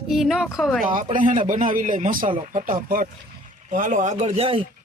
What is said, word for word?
ઈ નો ખવાય. આપણે હે ને બનાવી લઈ મસાલો ફટાફટ. તો હાલો આગળ જાય.